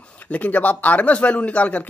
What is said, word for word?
लेकिन जब आप आरएमएस वैल्यू निकाल करके